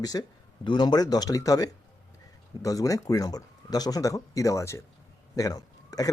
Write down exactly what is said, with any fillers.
বিশে দুই নম্বরে দশটা লিখতে হবে, দশ গুণে কুড়ি নম্বর। দশ অপশন দেখো কী দেওয়া আছে, দেখে নাও।